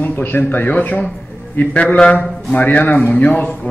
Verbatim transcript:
ochenta y ocho y Perla Mariana Muñoz